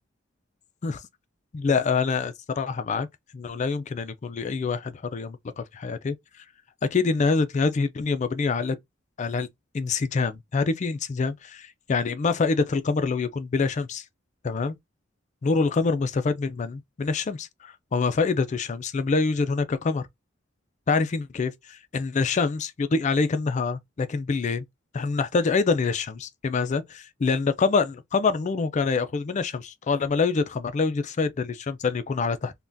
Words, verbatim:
لا، أنا الصراحة معك أنه لا يمكن أن يكون لأي واحد حرية مطلقة في حياته. أكيد أن هذه هذه الدنيا مبنية على على الانسجام. تعرفي انسجام؟ يعني ما فائدة القمر لو يكون بلا شمس؟ تمام. نور القمر مستفاد من من؟ من الشمس. وما فائدة الشمس لم لا يوجد هناك قمر؟ تعرفين كيف؟ أن الشمس يضيء عليك النهار، لكن بالليل نحن نحتاج أيضا إلى الشمس. لماذا؟ لأن قمر قمر نوره كان يأخذ من الشمس. طالما لا يوجد قمر لا يوجد فائدة للشمس أن يكون على تحت